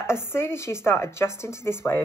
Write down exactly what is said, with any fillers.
As soon as you start adjusting to this way